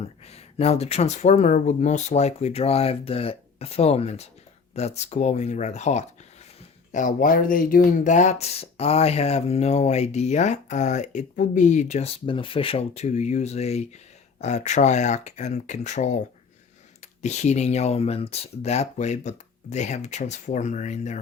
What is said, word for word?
Now the transformer would most likely drive the filament that's glowing red hot. Uh, why are they doing that? I have no idea. Uh, it would be just beneficial to use a uh, triac and control the heating element that way, but they have a transformer in there.